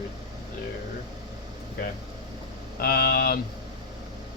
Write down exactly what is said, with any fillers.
Right there. Okay. Um,